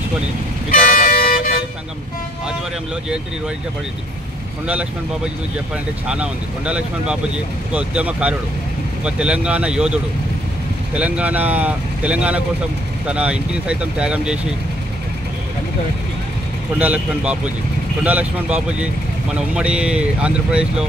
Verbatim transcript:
పురస్కరించుకొని వికారాబాద్ పద్మశాలి సంఘం ఆధ్వర్యంలో జయంతి నిర్వహించబడింది. కొండా లక్ష్మణ్ బాపూజీ గురించి చెప్పాలంటే చాలా ఉంది. కొండా లక్ష్మణ్ బాపూజీ ఒక ఉద్యమకారుడు, ఒక తెలంగాణ యోధుడు. తెలంగాణ తెలంగాణ కోసం తన ఇంటిని సైతం త్యాగం చేసి కొండా లక్ష్మణ్ బాపూజీ కొండా లక్ష్మణ్ బాపూజీ మన ఉమ్మడి ఆంధ్రప్రదేశ్లో